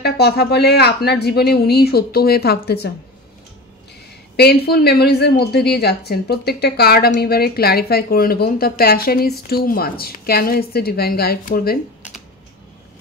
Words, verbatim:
একটা কথা বলে আপনার জীবনে উনিই সত্য হয়ে থাকতে চান। পেইনফুল মেমোরিজের মধ্যে দিয়ে যাচ্ছেন। প্রত্যেকটা কার্ড আমি এবারে ক্লারিফাই করে নেব। The passion is too much, কেন এসছে ডিভাইন গাইড করবেন।